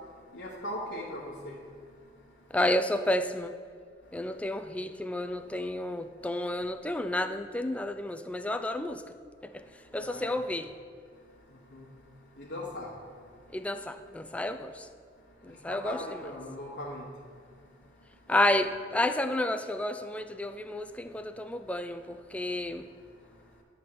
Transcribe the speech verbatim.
ia ficar ok pra você. Ah, eu sou péssima. Eu não tenho ritmo, eu não tenho tom, eu não tenho nada, não tenho nada de música, mas eu adoro música. Eu só sei ouvir. Uhum. E dançar? E dançar. Dançar eu gosto. Dançar eu gosto demais. Ai, ai, sabe um negócio que eu gosto muito de ouvir música enquanto eu tomo banho, porque